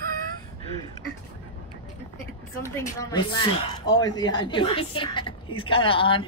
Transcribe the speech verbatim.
Something's on my lap. Oh, is he on you? He's kind of on